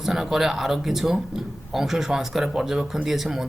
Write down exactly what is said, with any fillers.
আলোচনা করে আরও কিছু অংশ সংস্কারের পর্যবেক্ষণ দিয়েছে